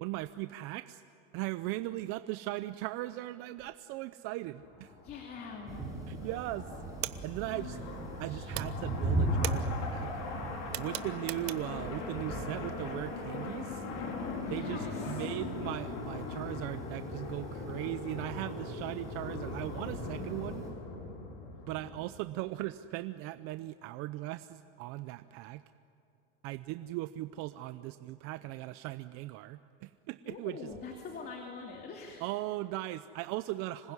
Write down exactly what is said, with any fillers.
one of my free packs, and I randomly got the shiny Charizard, and I got so excited. Yeah. Yes. And then I just, I just had to build a Charizard with the new, uh, with the new set with the rare candies. They just made my my Charizard deck just go crazy, and I have this shiny Charizard. I want a second one, but I also don't want to spend that many hourglasses on that pack. I did do a few pulls on this new pack, and I got a shiny Gengar. Ooh, which is that's the one I wanted. Oh, nice! I also got a